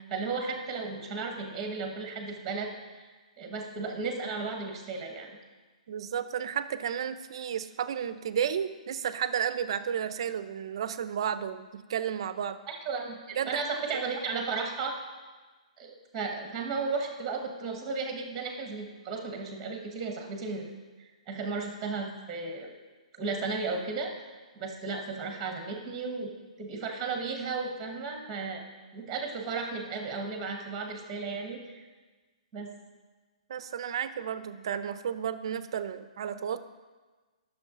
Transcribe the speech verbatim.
فاللي هو حتى لو مش هنعرف نتقابل، لو كل حد في بلد، بس بقى نسأل على بعض برسالة يعني. بالظبط. انا حتى كمان في صحابي من ابتدائي لسه لحد الان بيبعتوا لي رسائل وبنراسل بعض وبنتكلم مع بعض ايوه، بجد. انا صاحبتي عزمتني على فرحها، ف- فاهمه، ورحت بقى وكنت مبسوطه بيها جدا. احنا مش هنت- خلاص ما بقيناش نتقابل كتير. هي صاحبتي من اخر مره شفتها في اولى ثانوي او كده، بس لا، في فرحها عزمتني وتبقي فرحانه بيها وفاهمه، فنتقابل في فرح، نتقابل او نبعت لبعض رساله يعني. بس بس انا معاكي برضو، بتاع المفروض برضو نفضل على تواصل